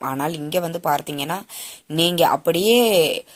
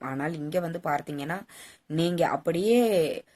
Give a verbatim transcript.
ஆனால் இங்கே வந்து பார்த்தீங்கன்னா நீங்கள் அப்படியே